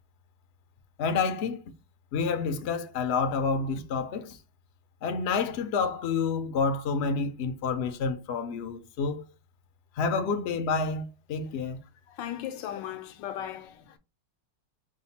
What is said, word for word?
And I think we have discussed a lot about these topics. And nice to talk to you. Got so many information from you. So have a good day. Bye. Take care. Thank you so much. Bye bye.